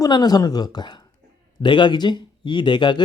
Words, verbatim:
십 분하는 선을 그을 거야. 내각이지? 이 내각을